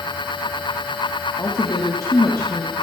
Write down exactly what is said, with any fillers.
Altogether too much